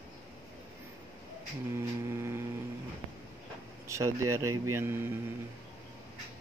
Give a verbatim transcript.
hmm, Saudi Arabian